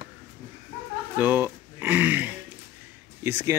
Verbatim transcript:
तो इसके